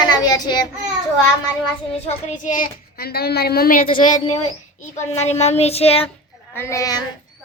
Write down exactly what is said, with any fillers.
આવ્યા છે. જો આ મારી માસીની છોકરી છે અને તમે મારી મમ્મીને તો જોયા જ નહીં હોય, એ પણ મારી મમ્મી છે. અને